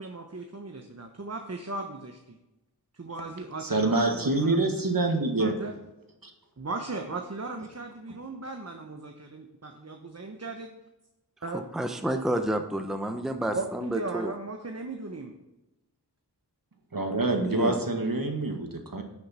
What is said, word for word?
به مافیای تو میرسیدن، تو باید فشار میذاشتی تو بازی. سر متین میرسیدن دیگه. باشه آتیلا رو میکردی بیرون، بعد منو مذاکره یا گوزایی میکردی. خب پشمک حاج عبدالله، من میگم بستم به تو. ما که نمیدونیم. آره دیگه باید سناریو این میبوده کار.